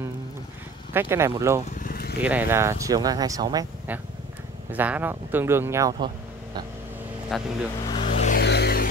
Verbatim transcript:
cách cái này một lô. Thì cái này là chiều ngang hai mươi sáu mét nhá. Giá nó cũng tương đương nhau thôi. Đó, giá tương đương.